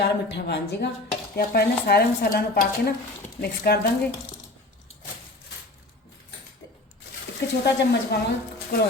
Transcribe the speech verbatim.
ਚਾਰ ਮਿੱਠਾ ਬਣ ਜਾਏਗਾ ਤੇ ਆਪਾਂ ਇਹਨਾਂ ਸਾਰੇ ਮਸਾਲਿਆਂ ਨੂੰ ਪਾ ਕੇ ਨਾ ਮਿਕਸ ਕਰ ਦਾਂਗੇ। ਇੱਕ ਛੋਟਾ ਚਮਚ ਪਾਵਾਂਗੇ ਕਲੋਂਜੀ